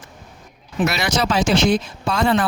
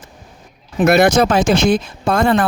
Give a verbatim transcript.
गडाच्या पायथ्याशी पाल नाव